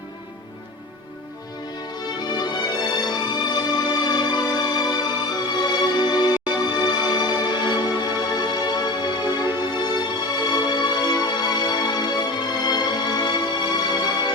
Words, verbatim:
(no speech)